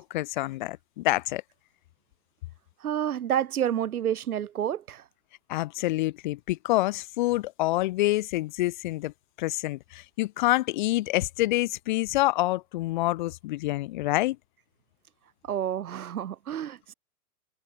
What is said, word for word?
Focus on that. That's it. Ah, that's your motivational quote. Absolutely, because food always exists in the present. You can't eat yesterday's pizza or tomorrow's biryani, right? Oh,